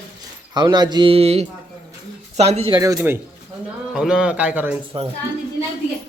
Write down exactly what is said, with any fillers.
हाव ना आजी चांदीची गाडी होती माई. हो ना काय करायचं सांगा.